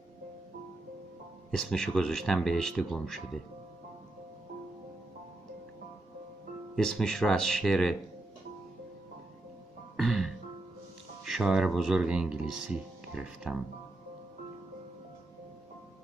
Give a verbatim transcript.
اسمشو گذاشتم بهشت گم شده. اسمش رو از شعر شاعر بزرگ انگلیسی گرفتم.